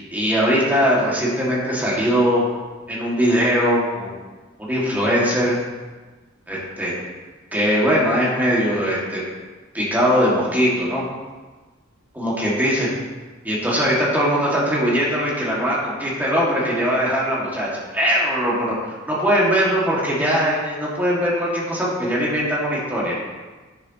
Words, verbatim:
Y ahorita recientemente salió en un video con un influencer, este, que bueno, es medio este, picado de mosquito, ¿no? Como quien dice. Y entonces ahorita todo el mundo está atribuyéndole que la nueva conquista del hombre que lleva a dejar a la muchacha. Pero no, no, no pueden verlo porque ya, no pueden ver cualquier cosa porque ya alimentan una historia.